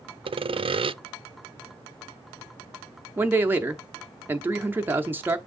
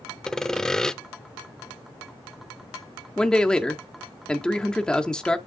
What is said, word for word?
One day later, and three hundred thousand Stark